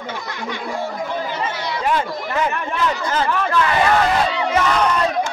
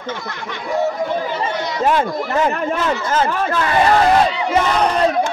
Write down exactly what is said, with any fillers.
Yan, yan, yan, yan, yan, yan.